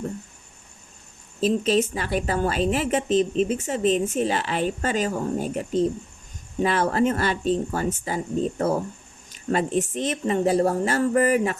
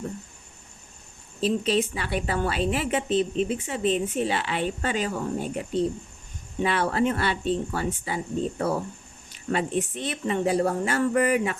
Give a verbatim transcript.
In case nakita mo ay negative, ibig sabihin sila ay parehong negative. Now, ano yung ating constant dito? Mag-isip ng dalawang number na